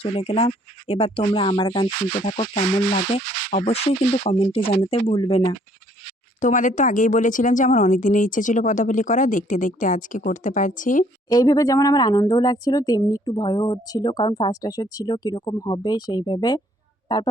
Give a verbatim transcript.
চলে গেলাম। এবার তোমরা আমার গান শুনতে থাকো, কেমন লাগে অবশ্যই কিন্তু কমেন্টে জানাতে ভুলবে না। তোমাদের তো আগেই বলেছিলাম যে আমার অনেক দিনের ইচ্ছে ছিল পদাবলী করা, দেখতে দেখতে আজকে করতে পারছি। এই ভেবে যেমন আমার আনন্দও লাগছিল তেমনি একটু ভয়ও হচ্ছিল, কারণ ফার্স্ট আসর ছিল কীরকম হবে সেই ভেবে। তারপর